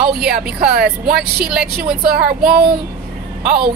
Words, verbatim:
Oh yeah, because once she lets you into her womb, oh